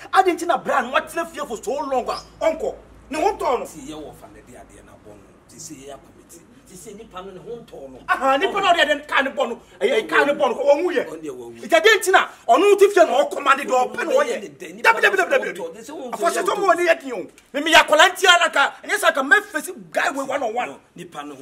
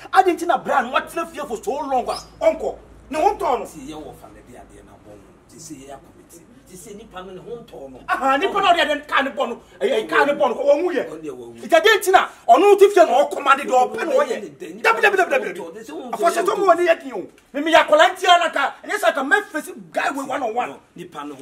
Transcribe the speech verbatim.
I didn't know brand what's left here for so long. Uncle, no one turn. See, you will find the idea now. To see your committee. To see Nippon and home turn. Ah, Nippon or the other kind of bone. A kind of bone. It's a dentina or no different or commanded or pen or yet. W. For some more, you. Maybe a Colantia and yes, I can make guy with one on one. Nippon.